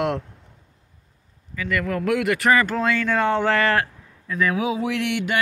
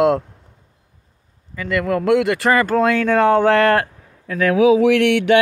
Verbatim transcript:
Uh, and then we'll move the trampoline and all that. And then we'll weed eat that.